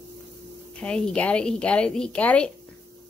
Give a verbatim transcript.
Okay, he got it, he got it, he got it.